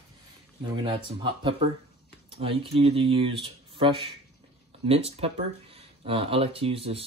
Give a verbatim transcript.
Then we're gonna add some hot pepper. Uh, you can either use fresh minced pepper. Uh, I like to use this